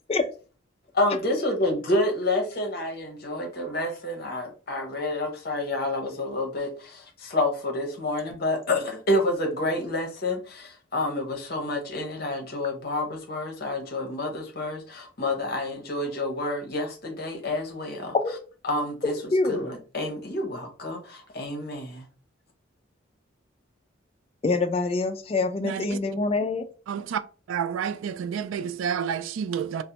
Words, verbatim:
Um, this was a good lesson. I enjoyed the lesson. I, I read it. I'm sorry, y'all. I was a little bit slow for this morning, but it was a great lesson. Um, it was so much in it. I enjoyed Barbara's words. I enjoyed Mother's words. Mother, I enjoyed your word yesterday as well. Um, this was good. Amen. You're welcome. Amen. Anybody else have anything they want to add? I'm talking about right there, because that baby sounded like she was